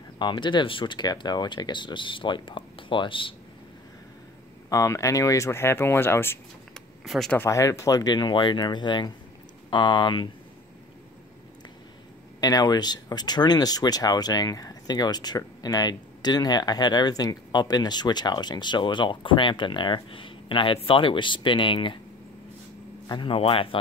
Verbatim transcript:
Um, it did have a switch cap though, which I guess is a slight plus. Um, anyways, what happened was I was, first off, I had it plugged in and wired and everything. Um, and I was, I was turning the switch housing. I think I was, tur and I didn't have, I had everything up in the switch housing, so it was all cramped in there. And I had thought it was spinning, I don't know why I thought